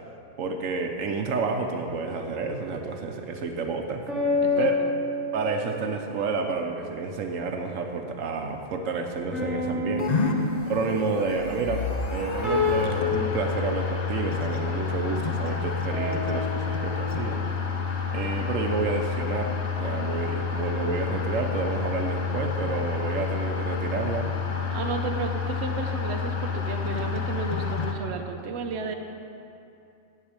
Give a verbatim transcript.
Porque en un trabajo tú no puedes hacer eso, o sea, tú haces eso y te botan. Pero para eso está en la escuela, para lo que sería enseñarnos a, a fortalecernos en ese ambiente. Por lo mismo, Diana, mira, eh, realmente es un placer hablar contigo, saber mucho gusto, saber tu experiencia, las cosas que tú hacías. Eh, pero yo me voy a decepcionar, o sea, me, me voy a retirar, podemos hablar después, pero me voy a tener que retirar ya. Ah, no te preocupes, Jefferson, gracias por tu tiempo y realmente me gustó mucho hablar contigo el día de hoy.